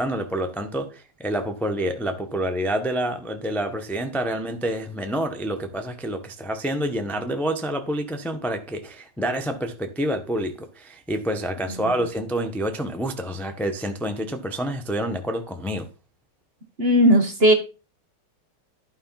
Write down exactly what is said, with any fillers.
Por lo tanto, eh, la, popularidad, la popularidad de la, de la presidenta realmente es menor, y lo que pasa es que lo que está haciendo es llenar de bots a la publicación para que dar esa perspectiva al público, y pues alcanzó a los ciento veintiocho me gusta, o sea que ciento veintiocho personas estuvieron de acuerdo conmigo. Mm, No sé,